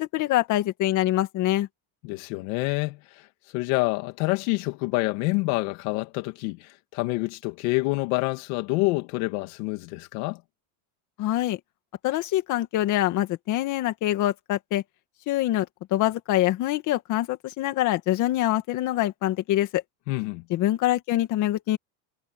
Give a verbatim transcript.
作りが大切になりますね。ですよね。それじゃあ、新しい職場やメンバーが変わったとき、タメ口と敬語のバランスはどう取ればスムーズですか？はい。新しい環境ではまず丁寧な敬語を使って、周囲の言葉遣いや雰囲気を観察しながら徐々に合わせるのが一般的です。うんうん。自分から急にタメ口に